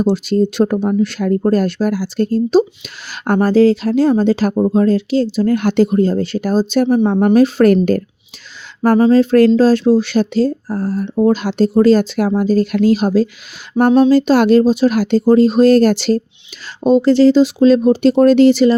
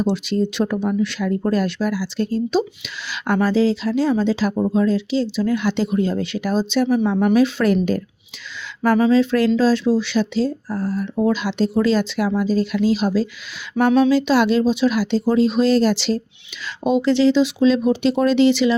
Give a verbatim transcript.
করছি ছোট মানুষ শাড়ি পরে আসবে। আর আজকে কিন্তু আমাদের এখানে আমাদের ঠাকুর ঘরে আর কি একজনের হাতে খড়ি হবে, সেটা হচ্ছে আমার মামামের ফ্রেন্ডের মামামের ফ্রেন্ডও আসবে ওর সাথে। আর ওর হাতে খড়ি আজকে আমাদের এখানেই হবে। মামামের তো আগের বছর হাতে খড়ি হয়ে গেছে, ওকে যেহেতু স্কুলে ভর্তি করে দিয়েছিলাম